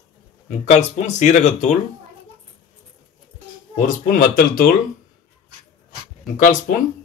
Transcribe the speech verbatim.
முக்கால் ஸ்பூன் சீரகத்தூள், ஒரு ஸ்பூன் வத்தல் தூள், முக்கால் ஸ்பூன்